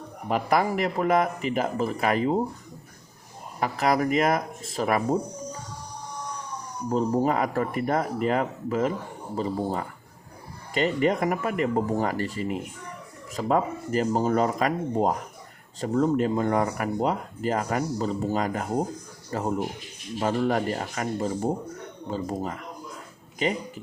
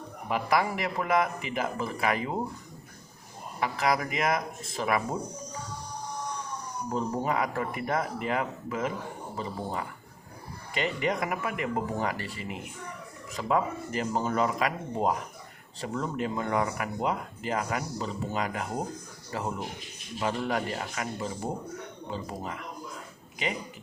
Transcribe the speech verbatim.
Batang dia pula tidak berkayu, akar dia serabut, berbunga atau tidak dia ber, berbunga. Oke, dia kenapa dia berbunga di sini? Sebab dia mengeluarkan buah. Sebelum dia mengeluarkan buah, dia akan berbunga dahulu, dahulu. Barulah dia akan berbu, berbunga. Oke.